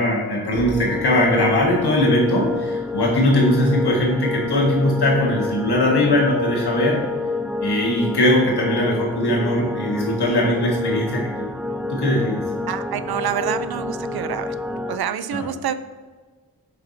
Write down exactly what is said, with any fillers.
eh, perdón, desde que acaba de grabar todo el evento? ¿O a ti no te gusta ese tipo de gente que todo el tiempo está con el celular arriba y no te deja ver? Eh, y creo que también a lo mejor pudieran eh, disfrutar la misma experiencia que tú. ¿Tú qué dirías? Ay, no, la verdad a mí no me gusta que graben. O sea, a mí sí me gusta